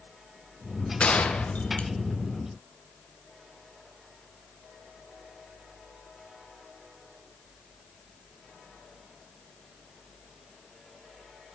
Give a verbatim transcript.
(no speech)